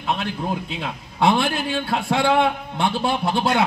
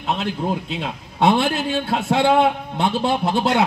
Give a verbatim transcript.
앙아리 그로르 킹아 앙아리 닝 카사라 마그바 바그바라